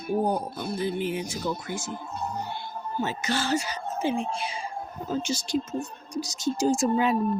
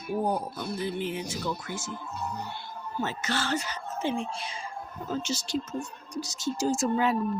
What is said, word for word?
Whoa, I'm just meaning to go crazy. Oh my god, what's happening? I'll just keep, I'll just keep doing some random